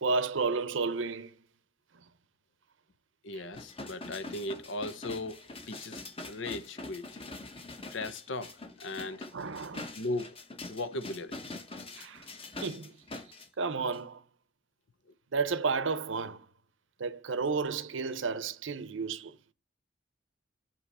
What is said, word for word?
fast problem solving. Yes, but I think it also teaches rage quit, trash talk, and low vocabulary. Come on, that's a part of fun. The core skills are still useful.